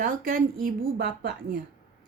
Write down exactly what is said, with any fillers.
tinggalkan ibu bapaknya.